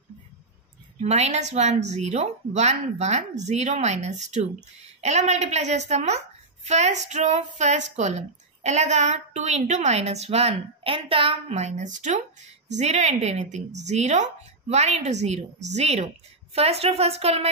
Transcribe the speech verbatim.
Minus one zero one one zero minus two. ఎలా multiply చేస్తామా? First row first కాలం. ఎలాగా? Two into minus one ఎంత? Minus two. Zero into anything zero. One into zero zero. First row first కాలం